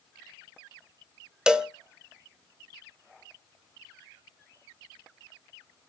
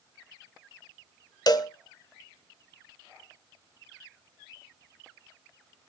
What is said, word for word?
(no speech)